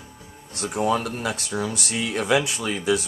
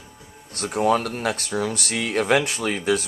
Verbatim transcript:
So go on to the next room. See, eventually there's